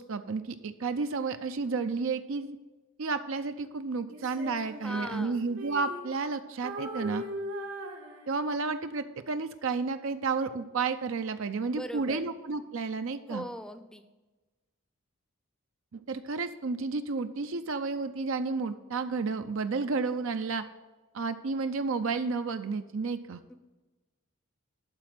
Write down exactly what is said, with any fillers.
आपण की एखादी सवय अशी जडली आहे, की ती आपल्यासाठी खूप You set नुकसानदायक आहे आणि my हे जेव्हा आपल्या feet लक्षात येतं ना, alive. तेव्हा मला वाटते प्रत्येकानेच काही ना काही त्यावर उपाय करायला पाहिजे. म्हणजे पुढे बरोबर. नको ढकलायला, नाही हो, का? अगदी. तर खरंच तुमची जी छोटीशी सवय होती ज्याने मोठा घड बदल घडवून आणला, अ, ती म्हणजे मोबाईल न बघण्याची, नाही का?